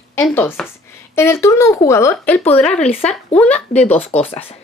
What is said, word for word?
Entonces, en el turno de un jugador, él podrá realizar una de dos cosas.